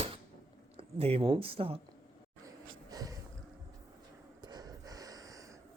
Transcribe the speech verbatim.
They won't stop.